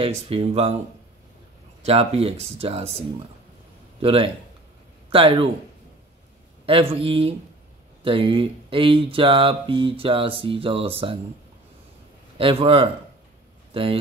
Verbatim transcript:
x 平方加 bx 加 c 嘛，对不对？代入 f 一 等于 a 加 b 加 c 叫做三 ，f 二 等于